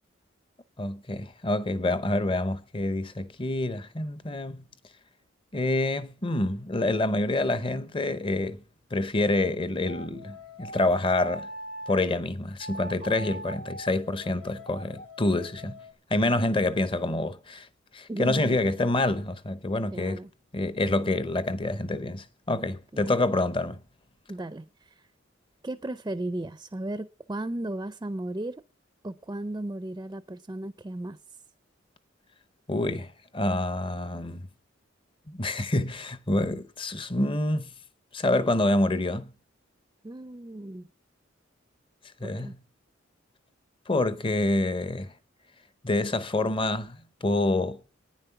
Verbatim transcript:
Ok, ok, vea- a ver, veamos qué dice aquí la gente. Eh, hmm, la, la mayoría de la gente eh, prefiere el, el- el trabajar por ella misma. El cincuenta y tres y el cuarenta y seis por ciento escoge tu decisión. Hay menos gente que piensa como vos, que no significa que esté mal, o sea, que bueno, que Claro, eh, es lo que la cantidad de gente piensa. Ok, te claro. toca preguntarme. Dale. ¿Qué preferirías? ¿Saber cuándo vas a morir o cuándo morirá la persona que amas? Uy, am, pues, mm, saber cuándo voy a morir yo. Mm, Sí. ¿por qué? Porque de esa forma puedo